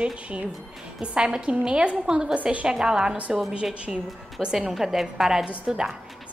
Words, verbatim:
objetivo. E saiba que mesmo quando você chegar lá no seu objetivo, você nunca deve parar de estudar.